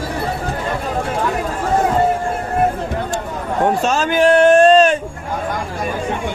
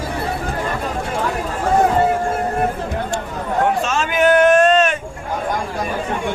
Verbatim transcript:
ஓம் சாமி.